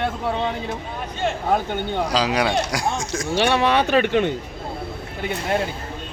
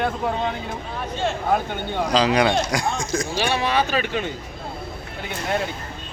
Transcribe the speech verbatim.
അങ്ങനെ നിങ്ങളെ മാത്രം എടുക്കണേ.